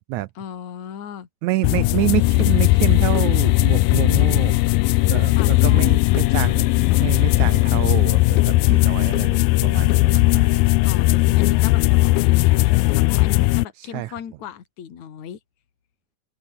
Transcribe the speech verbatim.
แบบ อ๋อ ไม่ ไม่ ไม่ ไม่เข้ม ไม่เข้มเท่า โม โมโม่ แล้ว ค่แล้วก็ไม่ ะ ไม่จาง ไม่ ไม่จางเท่า แบบ ผีน้อย อะไรประมาณนั้น อ๋อ ก็คืออันนี้ก็แบบ พอดี แล้วก็อันนี้ก็แบบเขใช้่มขค้่อมผม นกว่าตีน้อย